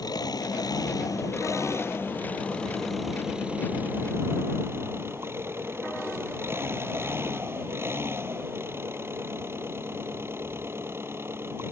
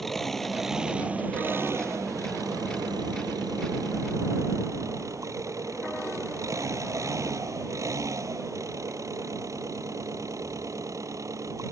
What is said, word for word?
(no speech)